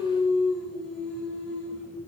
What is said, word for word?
(no speech)